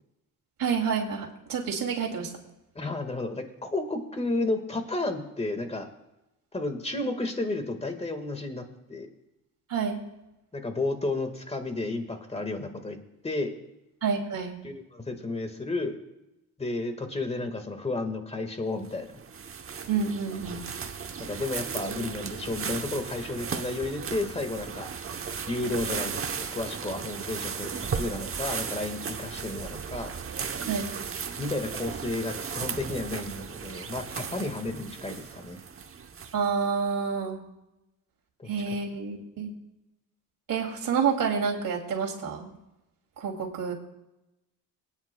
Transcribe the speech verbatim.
はいはいはい。ちょっと一瞬だけ入ってました。ああ、なるほど。だから広告のパターンって、なんか、多分注目してみると大体同じになってて、はい。なんか冒頭のつかみでインパクトあるようなことを言って、はいはい。十分説明する。で、途中でなんかその不安の解消みたいな。うんうんうん。なんかでもやっぱ無理なんでしょうみたいなところを解消できる内容を入れて、最後なんか、誘導じゃないですけど、詳しくはホームページのこういうスなのか、なんか ライン 追加してるなのか、はい。みたいな構成が基本的にはメインなので、まあ、型にはめるに近いですかね。あー。どっちかというと。へえ。え、その他になんかやってました？広告。